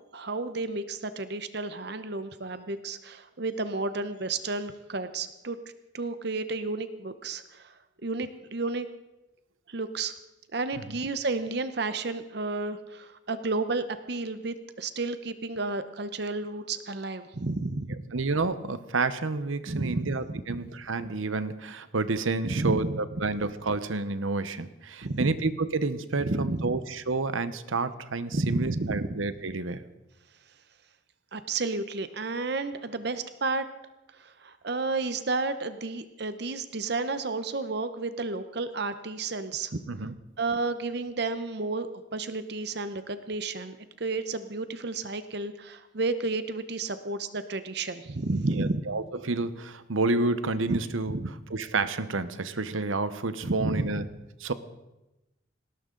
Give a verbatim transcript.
how they mix the traditional handloom fabrics with the modern western cuts to to create a unique books unique unique looks, and it gives the Indian fashion uh, a global appeal with still keeping our cultural roots alive. Yes, and you know, uh, fashion weeks in India became grand event where design shows a blend of culture and innovation. Many people get inspired from those show and start trying similar style in their daily wear. Absolutely, and the best part uh, is that the uh, these designers also work with the local artisans, Mhm. uh, giving them more opportunities and recognition. It creates a beautiful cycle where creativity supports the tradition. Yes, I also feel Bollywood continues to push fashion trends, especially outfits worn in a so